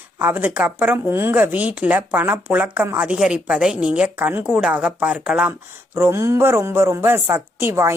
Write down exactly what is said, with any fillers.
அதுக்கப்புறம் உங்கள் வீட்டில் பணப்புழக்கம் அதிகரிப்பதை நீங்கள் கண்கூடாக பார்க்கலாம். ரொம்ப ரொம்ப ரொம்ப சக்தி வாய்ந்த